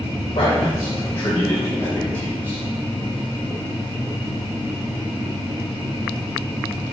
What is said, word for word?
fragments attributed to many of these.